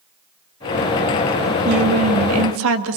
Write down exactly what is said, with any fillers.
You mean inside the